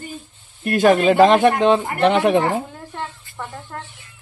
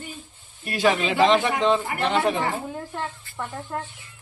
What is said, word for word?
কি শাক? ডাঙা শাক দেওয়ার, ডাঙা শাক আছে না? পাতা শাক।